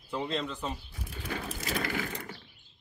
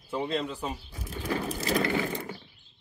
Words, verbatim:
Co mówiłem, że są